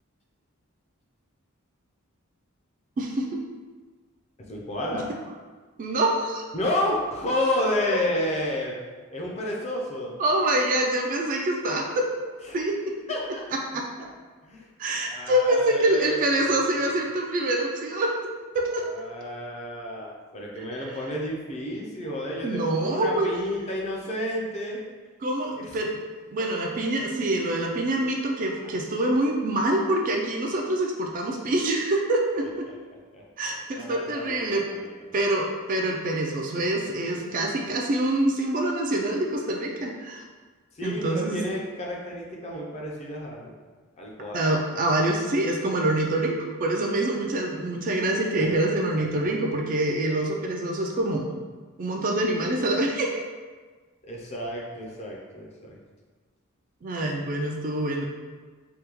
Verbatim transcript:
Es un koala. ¡No! ¡Joder! Es un perezoso. Oh my God, yo pensé que estaba. Sí. Yo pensé que el, el Ah, perezoso iba a ser tu primera opción. ah, pero es que me lo pones difícil, joder. Yo te pongo No, una pues, piñita inocente. ¿cómo? Pero, bueno, la piña, sí, lo de la piña admito que, que estuve muy mal porque aquí nosotros exportamos piña. Está terrible. Ay, Pero, pero el perezoso es, es casi, casi un símbolo nacional de Costa Rica. sí, pero Entonces, tiene características muy parecidas al, al koala. a, a varios sí, es como el ornitorrinco. Por eso me hizo mucha, mucha gracia que dijeras el ornitorrinco, porque el oso perezoso es como un montón de animales a la vez. Exacto, exacto, exacto. Ay, bueno, estuvo bueno.